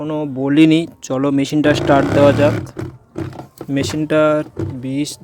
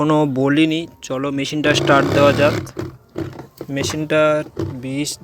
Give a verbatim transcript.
কোনো বলিনি। চলো মেশিনটা স্টার্ট দেওয়া যাক। মেশিনটা বিশ